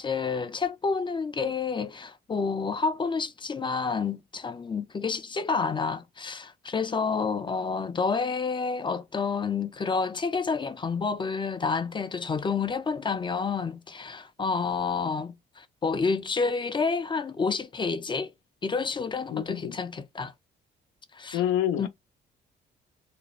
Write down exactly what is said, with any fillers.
사실 책 보는 게 뭐 하고는 싶지만 참 그게 쉽지가 않아. 그래서 어, 너의 어떤 그런 체계적인 방법을 나한테도 적용을 해본다면, 어, 뭐 일주일에 한 오십 페이지? 이런 식으로 하는 것도 괜찮겠다. 음, 음,